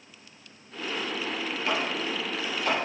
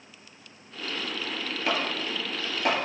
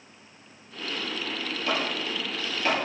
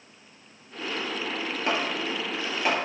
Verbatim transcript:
(no speech)